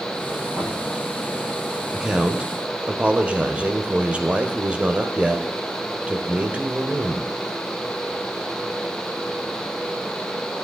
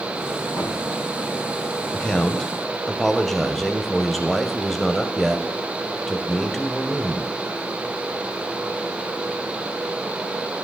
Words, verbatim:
Count, apologizing for his wife who was not up yet, took me to her room.